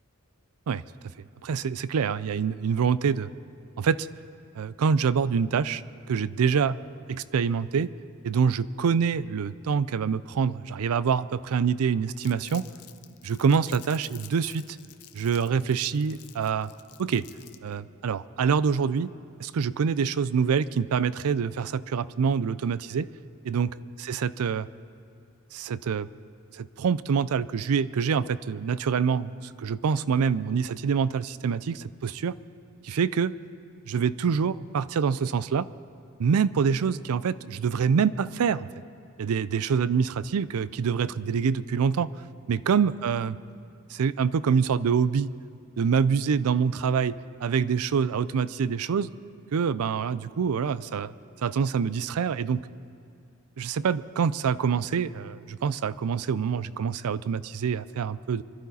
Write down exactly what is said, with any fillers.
Ouais, tout à fait. Après c'est c'est clair, hein, il y a une une volonté de en fait, heu, quand j'aborde une tâche que j'ai déjà expérimentée et dont je connais le temps qu'elle va me prendre, j'arrive à avoir à peu près une idée, une estimation, je commence la tâche et de suite, je réfléchis à: «OK, heu, alors à l'heure d'aujourd'hui, est-ce que je connais des choses nouvelles qui me permettraient de faire ça plus rapidement ou de l'automatiser?» Et donc c'est cette, heu, cette, heu, cette prompte mentale que j'ai que j'ai en fait, heu, naturellement, ce que je pense moi-même, mon i cette idée mentale systématique, cette posture, qui fait que je vais toujours partir dans ce sens-là, même pour des choses qui en fait, je devrais même pas faire en fait. Il y a des des choses administratives que qui devraient être déléguées depuis longtemps. Mais comme, heu, c'est un peu comme une sorte de hobby, de m'abuser dans mon travail avec des choses à automatiser des choses que, ben, voilà, du coup, voilà, ça ça a tendance à me distraire et donc je sais pas quand ça a commencé, heu, je pense que ça a commencé au moment où j'ai commencé à automatiser, à faire un peu